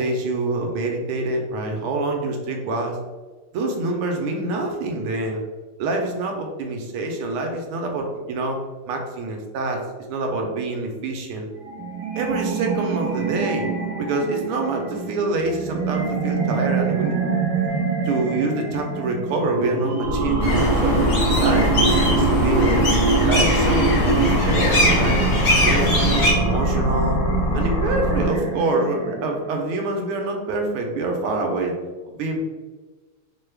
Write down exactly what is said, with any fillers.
days you meditated, right? How long your streak was. Those numbers mean nothing then. Life is not optimization. Life is not about, you know, maxing stats. It's not about being efficient every second of the day, because it's normal to feel lazy sometimes, to feel tired, and we need to use the time to recover. We are not machines. So life is experience. Life is emotional and imperfect, of course. As as humans, we are not perfect. We are far away being